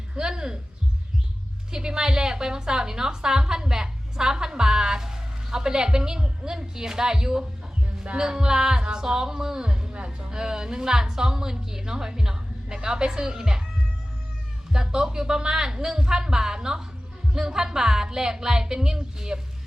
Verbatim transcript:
เงินที่ปีใหม่แลกไปเมื่อเช้านี่เนาะสามพันแบบสามพันบาทเอาไปแลกเป็นเงินเงินกีบได้อยู่หนึ่งล้านสองหมื่นเออหนึ่งล้านสองหมื่นกีบเนาะพี่น้องแล้วก็เอาไปซื้ออีกแหละกระตกอยู่ประมาณหนึ่งพันบาทเนาะหนึ่งพันบาทแลกไหลเป็นเงินกีบ